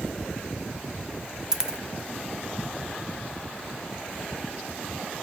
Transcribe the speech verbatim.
(no speech)